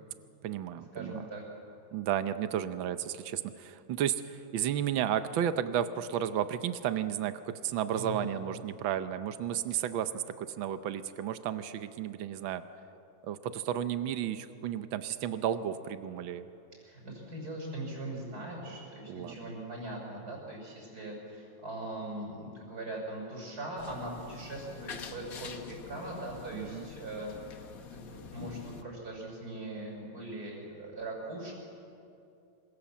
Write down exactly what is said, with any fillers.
Понимаю, скажем понимаю. так. Да, нет, мне тоже не нравится, если честно. Ну, то есть, извини меня, а кто я тогда в прошлый раз был? А прикиньте, там, я не знаю, какое-то ценообразование, Мгм. может, неправильное. Может, мы с- не согласны с такой ценовой политикой. Может, там еще и какие-нибудь, я не знаю, э, в потустороннем мире еще какую-нибудь там систему долгов придумали. Но тут и дело, что ничего не знаешь, то есть ничего Ладно. не понятно, да. То есть если, ам, как говорят, там душа, она путешествует по ходу века, да, то Мгм. есть, э, д может, вы в прошлой жизни были, э, ракушкой,